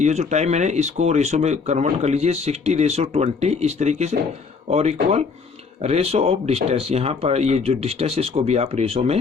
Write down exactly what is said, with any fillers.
ये जो टाइम मैंने इसको रेशो में कन्वर्ट कर लीजिए, सिक्सटी रेशो ट्वेंटी इस तरीके से, और इक्वल रेशो ऑफ डिस्टेंस, यहाँ पर ये जो डिस्टेंस इसको भी आप रेशो में